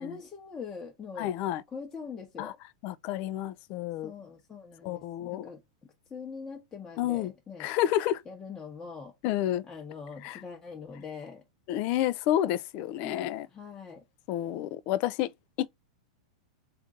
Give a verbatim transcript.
楽しむのをはいはい。超えちゃうんですあ、よ。わかります。そう、そうなんです。なんかそ苦痛になってまう。うん。でね、やるのも、うん。あの、辛いので、ねえ、そうですよはい、ね。はい。そう。私、一